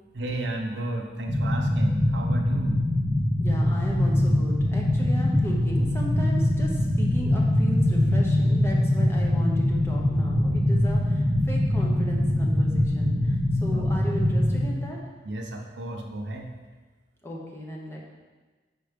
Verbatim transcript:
Hey, I'm good. Thanks for asking. How about you? Yeah, I am also good. Actually, I'm thinking sometimes just speaking up feels refreshing. That's why I wanted to talk now. It is a fake confidence conversation. So, are you interested in that? Yes, of course. Go ahead. Okay, then let